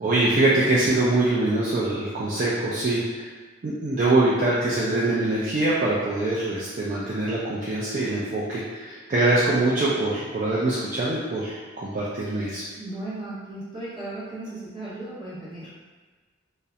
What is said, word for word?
Oye, fíjate que ha sido muy luminoso el consejo, sí. Mm, debo evitar que se drene mi energía para poder, este, mantener la confianza y el enfoque. Te agradezco mucho por por haberme escuchado y por compartirme eso. Bueno, aquí estoy. Cada vez que necesites ayuda, puedes venir.